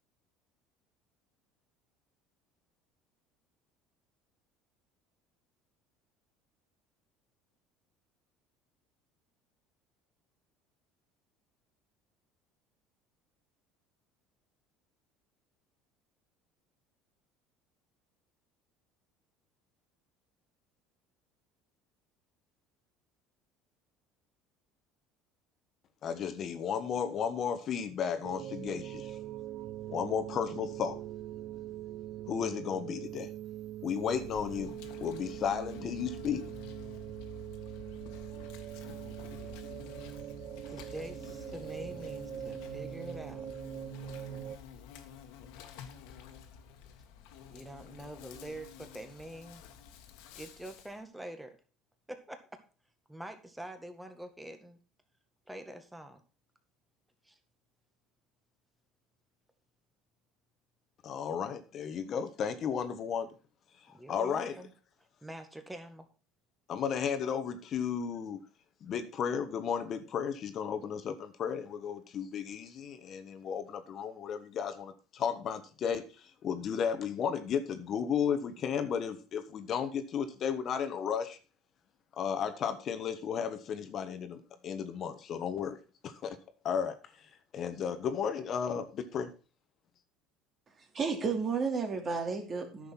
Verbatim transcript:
I just need one more one more feedback on Sagacious. One more personal thought. Who is it going to be today? We waiting on you. We'll be silent till you speak. Today, to me, means to figure it out. You don't know the lyrics, what they mean? Get your translator. Might decide they want to go ahead and play that song. All right, there you go. Thank you, Wonderful Wonder. You're All welcome, right, Master Campbell. I'm going to hand it over to Big Prayer. Good morning, Big Prayer. She's going to open us up in prayer, and we'll go to Big Easy, and then we'll open up the room. Whatever you guys want to talk about today, we'll do that. We want to get to Google if we can, but if, if we don't get to it today, we're not in a rush. Uh, our top ten list, we'll have it finished by the end of the end of the month, so don't worry. All right. And uh, good morning, uh, Big Prayer. Hey, good morning, everybody. Good